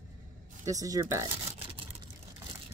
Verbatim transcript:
This is your bet.